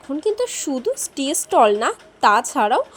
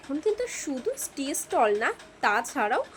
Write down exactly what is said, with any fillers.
এখন কিন্তু শুধু টি স্টল না, তাছাড়াও